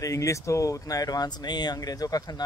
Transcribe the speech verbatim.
English तो उतना advance नहीं है, अंग्रेज़ों का